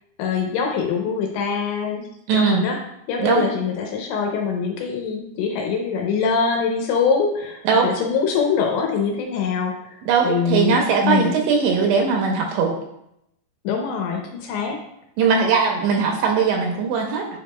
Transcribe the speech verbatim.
Ờ, dấu hiệu của người ta cho mình Ừm, á, giống như đúng. là gì người ta sẽ show cho mình những cái chỉ thị giống như là đi lên hay đi xuống, hoặc Đúng. là xuống muốn xuống nữa thì như thế nào, Đúng, thì thì nó sẽ có những ừm. cái ký hiệu để mà mình học thuộc. Đúng rồi, chính xác. Nhưng mà thật ra là mình học xong bây giờ mình cũng quên hết rồi.